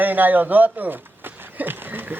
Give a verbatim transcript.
આવ્યો જો તું